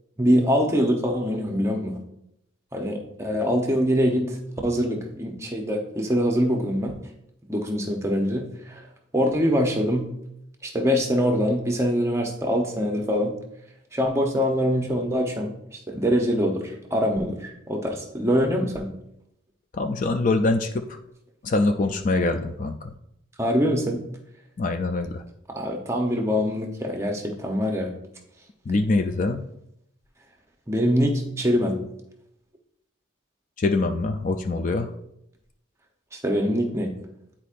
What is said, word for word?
Bir altı yıldır falan oynuyorum biliyor musun? Hani e, altı yıl geriye git, hazırlık şeyde lisede hazırlık okudum ben dokuzuncu sınıftan önce. Orada bir başladım. İşte beş sene oradan, bir sene de üniversite, altı senedir falan. Şu an boş zamanlarımın çoğunda açıyorum. İşte dereceli olur, aram olur, o tarz. LoL oynuyor musun sen? Tam şu an LoL'den çıkıp seninle konuşmaya geldim kanka. Harbi misin? Aynen öyle. Abi tam bir bağımlılık ya, gerçekten var ya. Lig neydi senin? Benim nick Çerimen. Çelimem mi? O kim oluyor? İşte benim nick ne?